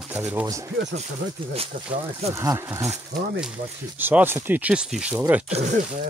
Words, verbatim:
Da bi roze. Bio sam se vrti za iskakavanje sad. Aha, aha. Amin, baci. Sad se ti čistiš, dobro je to.